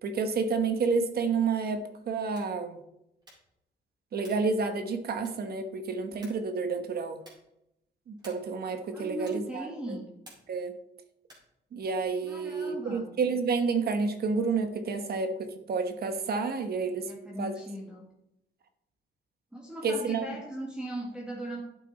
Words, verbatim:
Porque eu sei também que eles têm uma época legalizada de caça, né? Porque ele não tem predador natural. Então tem uma época que é Ah, não legalizada. tem. É. E aí, por isso que Caramba, eles vendem carne de canguru, né? Porque tem essa época que pode caçar, e aí é, eles faz fazem assim. sentido. Nossa, não Porque fazia senão, ideia que eles não tinham predador